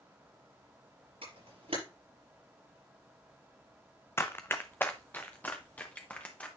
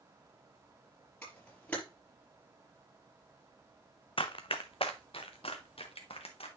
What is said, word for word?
(no speech)